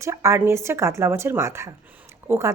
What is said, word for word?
আর নিয়ে এসছে কাতলা মাছের মাথা। ও